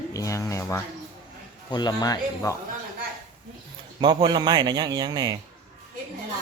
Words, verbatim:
อีหยังแหน่วะผลไม้บอกบ่ผลไม้นะยังอีหยังแหน่